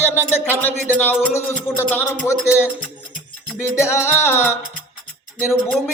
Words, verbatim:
ఏంటంటే కన్న బిడ్డ నా ఒళ్ళు చూసుకుంటా తానం పోతే బిడ్డ నేను భూమి